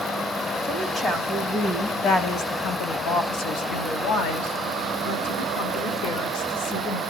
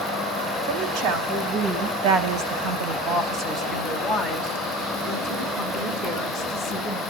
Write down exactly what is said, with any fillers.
In the chapter, we, that is, the company of officers and their wives, went to the company of Felix to see the